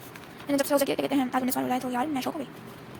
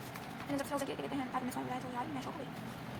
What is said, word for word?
जब से हो सके कहते हैं आप अपने सवाल उठाए तो यार मैं शौक हो गई।